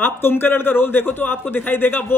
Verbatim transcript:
आप कुंभकर्ण का रोल देखो तो आपको दिखाई देगा वो